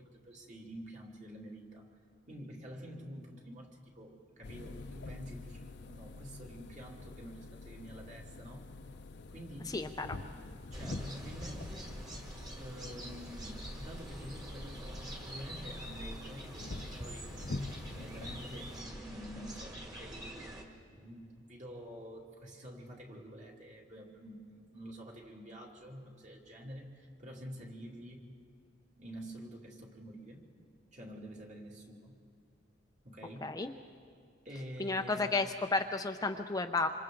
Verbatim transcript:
potrebbero essere i rimpianti della mia vita. Quindi perché alla fine tu in un punto di morte tipo capito, pensi dici no, questo rimpianto che non riesco a togliermi alla testa, no? Quindi sì, è vero. Cioè, dato che comunque ovviamente a me vi do questi soldi, fate quello che volete, non lo so, fatevi un viaggio, cose del genere, però senza dirgli in assoluto che sto per morire, cioè non lo deve sapere nessuno. Ok? Ok. E... Quindi è una cosa che hai scoperto soltanto tu e basta.